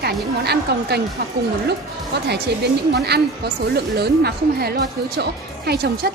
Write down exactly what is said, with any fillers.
Cả những món ăn cồng kềnh hoặc cùng một lúc có thể chế biến những món ăn có số lượng lớn mà không hề lo thiếu chỗ hay chồng chất